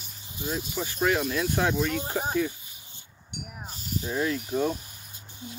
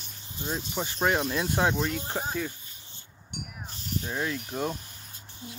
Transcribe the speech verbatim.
Right, push spray on the inside where you cut to. There you go.